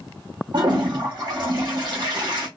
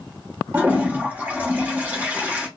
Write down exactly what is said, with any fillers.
(no speech)